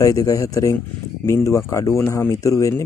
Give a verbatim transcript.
දෙකයි හතරෙන් බිංදුවක් අඩු වුණාම ඉතුරු වෙන්නේ